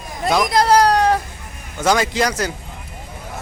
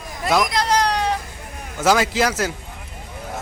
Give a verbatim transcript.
জামাই কি আনছেন?